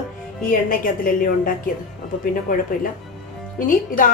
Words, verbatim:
ഈ എണ്ണയ്ക്കകത്തിലല്ലേ ഉണ്ടാക്കിയത്, അപ്പോൾ പിന്നെ കുഴപ്പമില്ല. ഇനി ഇത്